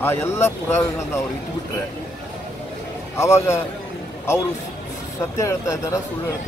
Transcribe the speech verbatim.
ಆ ಎಲ್ಲ ಪುರಾವೆಗಳನ್ನು ಅವರು ಇಟ್ಬಿಟ್ರೆ ಆವಾಗ ಅವರು ಸತ್ಯ ಹೇಳ್ತಾ ಇದ್ದಾರಾ ಸುಳ್ಳು ಹೇಳ್ತಾ